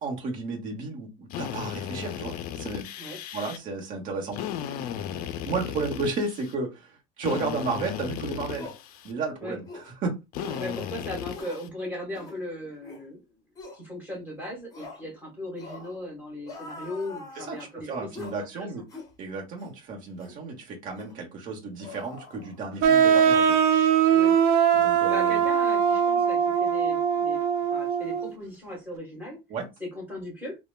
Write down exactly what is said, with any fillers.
entre guillemets «débile» ou ou qui a pas à réfléchir, tu vois? C'est Ouais. voilà, c'est c'est intéressant. Moi, le problème que j'ai, c'est que tu regardes un Marvel, tu as vu tous les Marvel. Il est là le Ouais. problème. Ouais, pour toi, ça manque, heu, on pourrait garder un peu le ce qui fonctionne de base et puis être un peu originaux, heu, dans les scénarios ou C'est ça, changer un tu peu peux les faire un trucs, ça film serait d'action, mais intéressant. exactement, tu fais un film d'action, mais tu fais quand même quelque chose de différent que du dernier film que tu as fait, en fait. Ouais. Donc Bah, heu quelqu'un à qui je pense là, qui fait des des enfin qui fait des propositions assez originales, Ouais. c'est Quentin Dupieux.